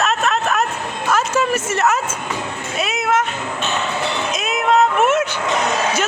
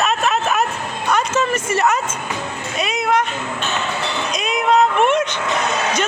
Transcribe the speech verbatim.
at at at. At komisili at. Eyvah. Eyvah vur.